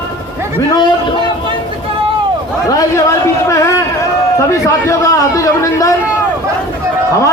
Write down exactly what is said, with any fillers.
विनोद राय जी हमारे बीच में है। सभी साथियों का हार्दिक अभिनंदन। हमारे